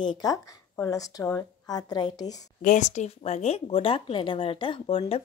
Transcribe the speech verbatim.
එකක් cholesterol, arthritis, gastric වගේ ගොඩක් ලෙඩ වලට බොන්න